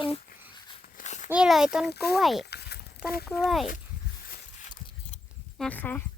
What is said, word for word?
นี่เลยต้นกล้วยต้นกล้วยนะคะ